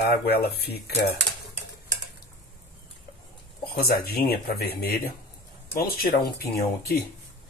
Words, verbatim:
A água ela fica rosadinha para vermelha. Vamos tirar um pinhão aqui